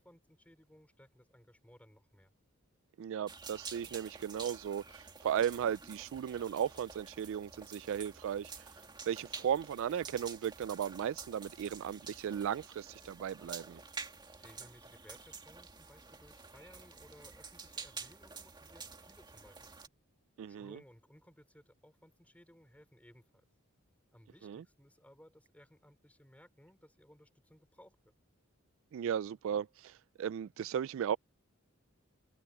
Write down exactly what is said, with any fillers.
Entschädigungen stärken das Engagement dann noch mehr. Ja, das sehe ich nämlich genauso. Vor allem halt die Schulungen und Aufwandsentschädigungen sind sicher hilfreich. Welche Form von Anerkennung wirkt dann aber am meisten, damit Ehrenamtliche langfristig dabei bleiben? Regelmäßige Wertschätzung, zum Beispiel durch Feiern oder öffentliche Erwähnung, motiviert viele zum Beispiel. Mhm. Schulungen und unkomplizierte Aufwandsentschädigungen helfen ebenfalls. Am mhm. wichtigsten ist aber, dass Ehrenamtliche merken, dass ihre Unterstützung gebraucht wird. Ja, super. Ähm, das habe ich mir auch